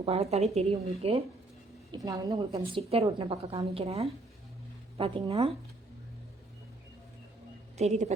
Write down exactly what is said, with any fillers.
பார்த்தாலே தெரியும் உங்களுக்கு. இப்போ நான் வந்து உங்களுக்கு அந்த ஸ்டிக்கர் ஒட்டின பக்கம் காமிக்கிறேன். பார்த்தீங்கன்னா தெரியுது.